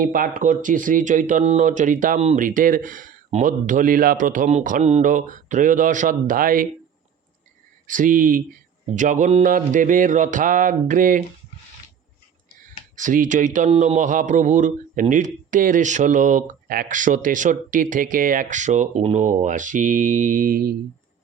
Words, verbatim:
পাঠ করছি শ্রী চৈতন্য চরিতামৃতের মধ্যলীলা প্রথম খণ্ড ত্রয়োদশ অধ্যায়। শ্রী জগন্নাথ দেবের রথাগ্রে শ্রী চৈতন্য মহাপ্রভুর নৃত্যের শ্লোক একশো তেষট্টি থেকে একশো উনআশি।